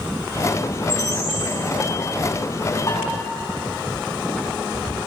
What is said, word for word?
(no speech)